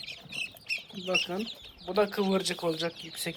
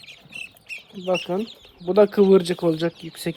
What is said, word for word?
Bakın bu da kıvırcık olacak yüksek